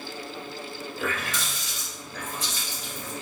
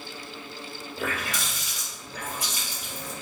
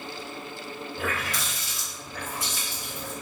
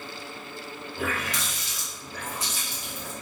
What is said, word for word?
(no speech)